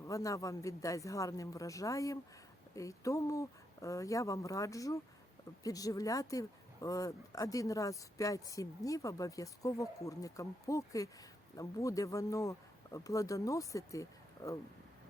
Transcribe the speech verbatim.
вона вам віддасть гарним врожаєм. І тому я вам раджу підживляти один раз в п'ять-сім днів обов'язково курником. Поки буде воно плодоносити,